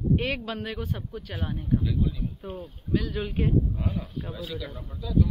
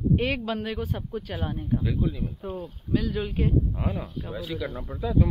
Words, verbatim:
एक बंदे को सब कुछ चलाने का बिल्कुल नहीं मिलता, तो मिलजुल के हाँ ना वैसे करना पड़ता है। तुम